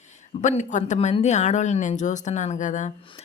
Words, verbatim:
అబ్బా! కొంతమంది ఆడోళ్ళని నేను చూస్తున్నాను గదా!